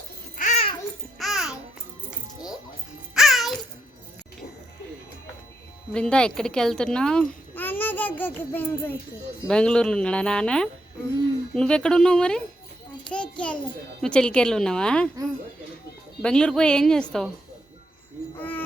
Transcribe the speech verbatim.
బృందా ఎక్కడికి వెళ్తున్నావు? బెంగళూరులో ఉన్నాడా నాన్న? నువ్వెక్కడున్నావు మరి? నువ్వు చెలికేళ్ళు ఉన్నావా? బెంగళూరు పోయి ఏం చేస్తావు?